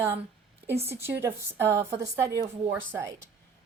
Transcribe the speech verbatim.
um, Institute of uh, for the Study of War site.